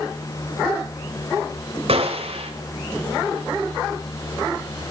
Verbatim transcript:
(no speech)